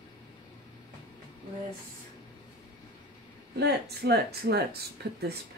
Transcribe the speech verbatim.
Let's let's let's let's put this